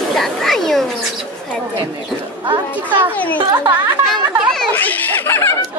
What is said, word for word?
작아요. 어, 기뻐.